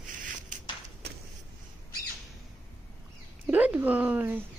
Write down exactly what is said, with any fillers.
Good boy.